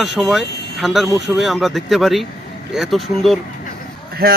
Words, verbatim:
সময় ঠান্ডার মৌসুমে আমরা দেখতে পারি এত সুন্দর। হ্যাঁ